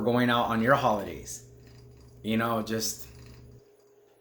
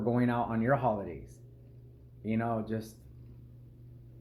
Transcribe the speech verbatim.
going out on your holidays. You know, just